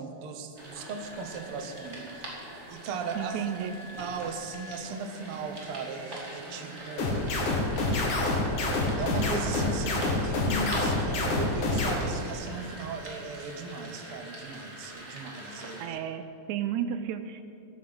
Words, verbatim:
dos, dos campos de concentração. E, cara, a, na final, assim, a cena final, cara, é, é tipo... É uma coisa assim, sabe, assim, a cena final é, é, é demais, cara, é demais, é demais. É, tem muito filme...